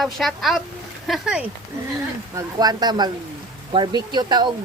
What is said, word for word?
Shout out. Magkwanta mag barbecue taog